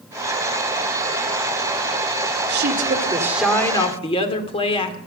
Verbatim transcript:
She took the shine off the other play actors.